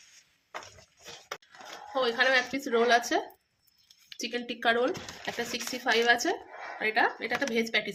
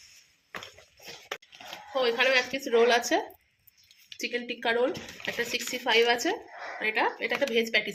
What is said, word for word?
ও এখানেও এক piece roll আছে, চিকেন টিক্কা রোল, একটা সিক্সটি ফাইভ আছে, আর এটা এটা একটা ভেজ প্যাটিস